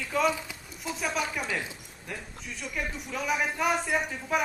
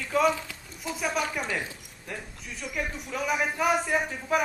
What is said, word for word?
Je suis sur quelques foules. On l'arrêtera, certes, mais il ne faut pas